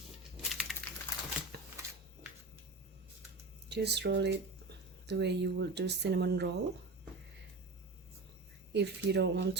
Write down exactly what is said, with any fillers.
Just roll it the way you would do cinnamon roll. If you don't want